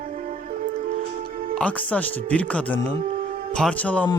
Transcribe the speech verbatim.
Ak saçlı bir kadının parçalanmış